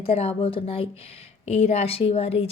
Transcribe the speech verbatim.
అయితే రాబోతున్నాయి. ఈ రాశి వారి